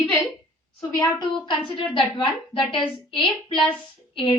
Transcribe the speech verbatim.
given. So we have to consider that one, that is a plus a